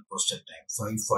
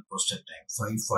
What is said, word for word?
posted time five